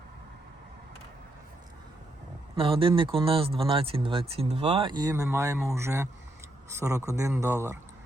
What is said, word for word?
На годиннику у нас дванадцять двадцять два і ми маємо вже сорок один долар.